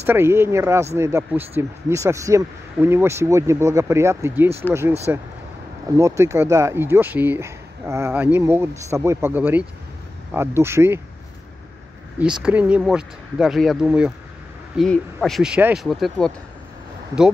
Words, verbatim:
Настроения разные, допустим. Не совсем у него сегодня благоприятный день сложился. Но ты когда идешь, и а, они могут с тобой поговорить от души, искренне, может, даже, я думаю, и ощущаешь вот это вот